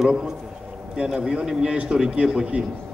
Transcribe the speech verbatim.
τρόπο και αναβιώνει μια ιστορική εποχή.